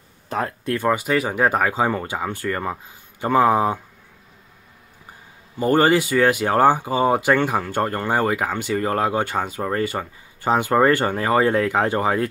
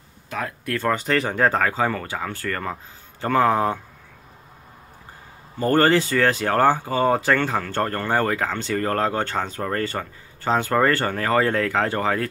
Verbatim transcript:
大 deforestation 即係大規模斬樹啊嘛。咁啊冇咗啲樹嘅時候啦，嗰、那個蒸騰作用咧會減少咗啦。嗰、那個 transpiration，transpiration 你可以理解做係啲